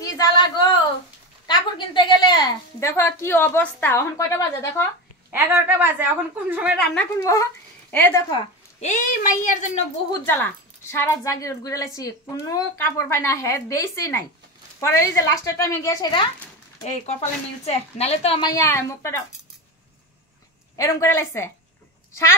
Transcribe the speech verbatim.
কি জ্বালা গো, কাপড় কিনতে গেলে দেখো কি অবস্থা। এখন কয়টা বাজে দেখো, এগারোটা বাজে। এখন কোন সময় রান্না করবো এ দেখো। এই মাইয়ার জন্য বহুত জ্বালা, সারা জাগির ঘুরে লাইছি, কোনো কাপড় পাই না, হ্যাঁ দেইছে নাই। পরে এই যে লাস্টের টাইমে গিয়ে সেটা এই কপালে মিলছে, নাহলে তো মাইয়া মুখটা এরম করে লাইছে।